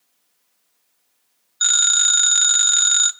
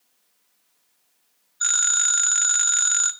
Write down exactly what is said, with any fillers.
(no speech)